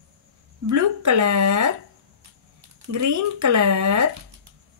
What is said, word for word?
blue color, green color,